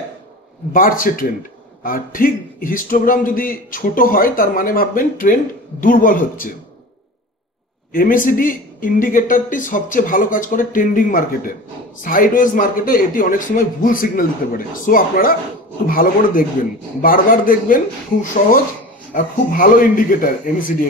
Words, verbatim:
বাড়ছে ট্রেন্ড। আর ঠিক হিস্টোগ্রাম যদি ছোট হয় তার মানে ভাববেন ট্রেন্ড দুর্বল হচ্ছে। এমএসিডি ইন্ডিকেটরটি সবচেয়ে ভালো কাজ করে ট্রেন্ডিং মার্কেটে, সাইডওয়েজ মার্কেটে এটি অনেক সময় ভুল সিগন্যাল দিতে পারে। সো আপনারা একটু ভালো করে দেখবেন, বারবার দেখবেন, খুব সহজ আর খুব ভালো ইন্ডিকেটর এমএসিডি।